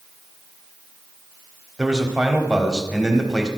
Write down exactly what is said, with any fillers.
There was a final buzz, and then the place